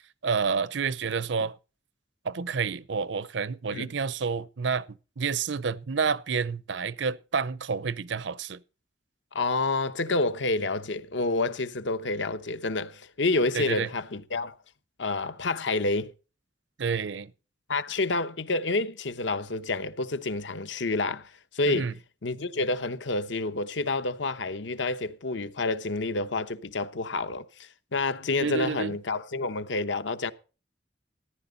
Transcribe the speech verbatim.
呃，就会觉得说啊，不可以，我我可能我一定要搜那夜市的那边哪一个档口会比较好吃。哦，这个我可以了解，我我其实都可以了解，真的，因为有一对对对些人他比较呃怕踩雷，对，他去到一个，因为其实老实讲也不是经常去啦，所以嗯你就觉得很可惜，如果去到的话还遇到一些不愉快的经历的话，就比较不好了。那今天真的对对对对，很高兴我们可以聊到这样。